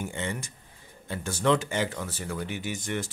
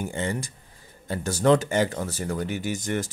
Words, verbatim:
end and does not act on the syndrome. It is uh,